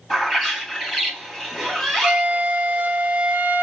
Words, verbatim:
(no speech)